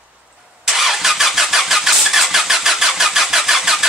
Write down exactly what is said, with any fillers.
(no speech)